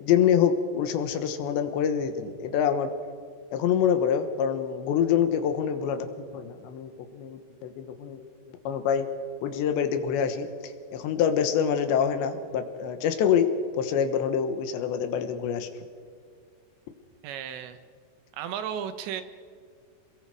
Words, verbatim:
যেমনি হোক ওই সমস্যাটার সমাধান করে দিতেন। এটা আমার এখনো মনে পড়ে, কারণ গুরুজনকে কখনোই ভোলাটা ঠিক হয় না। আমি কখনোই ওই টিচারকে যখনই সময় পাই ওই টিচারের বাড়িতে ঘুরে আসি। এখন তো আর ব্যস্ততার মাঝে যাওয়া হয় না, বাট চেষ্টা করি বছরে একবার হলেও ওই স্যারের বাড়িতে ঘুরে আসার। হ্যাঁ, আমারও হচ্ছে